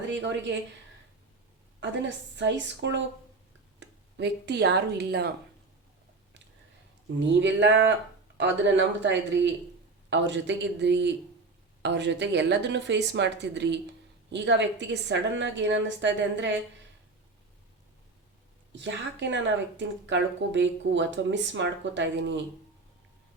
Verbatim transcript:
ಆದರೆ ಈಗ ಅವರಿಗೆ ಅದನ್ನು ಸಹಿಸ್ಕೊಳ್ಳೋ ವ್ಯಕ್ತಿ ಯಾರೂ ಇಲ್ಲ. ನೀವೆಲ್ಲ ಅದನ್ನು ನಂಬ್ತಾ ಇದ್ರಿ, ಅವ್ರ ಜೊತೆಗಿದ್ರಿ, ಅವ್ರ ಜೊತೆಗೆ ಎಲ್ಲದನ್ನು ಫೇಸ್ ಮಾಡ್ತಿದ್ರಿ. ಈಗ ವ್ಯಕ್ತಿಗೆ ಸಡನ್ನಾಗಿ ಏನು ಅನ್ನಿಸ್ತಾ ಇದೆ ಅಂದರೆ, ಯಾಕೆ ನಾನು ಆ ವ್ಯಕ್ತಿನ ಕಳ್ಕೋಬೇಕು ಅಥವಾ ಮಿಸ್ ಮಾಡ್ಕೋತಾ ಇದ್ದೀನಿ,